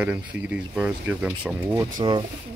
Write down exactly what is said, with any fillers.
And feed these birds, give them some water.